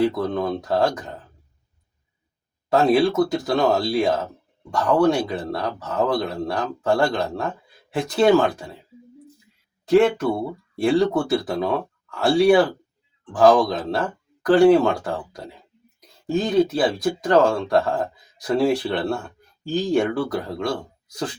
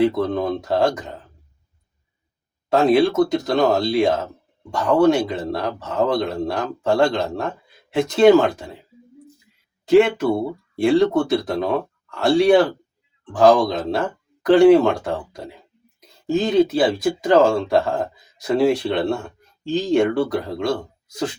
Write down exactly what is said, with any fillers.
ಬೇಕು ಅನ್ನುವಂಥ ಆಗ್ರಹ. ತಾನು ಎಲ್ಲಿ ಕೂತಿರ್ತಾನೋ ಅಲ್ಲಿಯ ಭಾವನೆಗಳನ್ನು ಭಾವಗಳನ್ನು ಫಲಗಳನ್ನು ಹೆಚ್ಚಿಗೆ ಮಾಡ್ತಾನೆ. ಕೇತು ಎಲ್ಲಿ ಕೂತಿರ್ತಾನೋ ಅಲ್ಲಿಯ ಭಾವಗಳನ್ನು ಕಡಿಮೆ ಮಾಡ್ತಾ ಹೋಗ್ತಾನೆ. ಈ ರೀತಿಯ ವಿಚಿತ್ರವಾದಂತಹ ಸನ್ನಿವೇಶಗಳನ್ನು ಈ ಎರಡು ಗ್ರಹಗಳು ಸೃಷ್ಟಿ